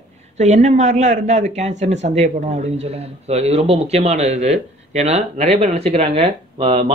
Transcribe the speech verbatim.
So என்ன மாதிரிலாம் இருந்தால் அது கேன்சர்னு சந்தேகப்படும் அப்படின்னு சொல்லுவாங்க. ஸோ இது ரொம்ப முக்கியமான இது. ஏன்னா நிறைய பேர் நினச்சிக்கிறாங்க